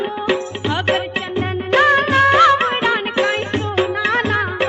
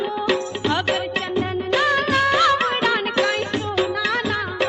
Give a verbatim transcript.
(no speech)